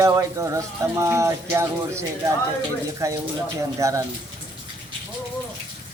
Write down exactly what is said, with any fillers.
હોય તો રસ્તામાં ક્યાં રોડ છે કે આ તે કંઈ દેખાય એવું નથી અંધારાનું.